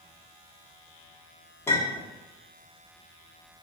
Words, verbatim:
(no speech)